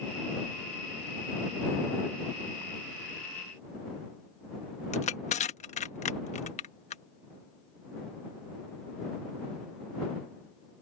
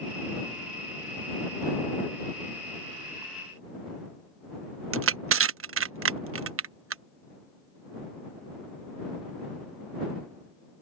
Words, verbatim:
(no speech)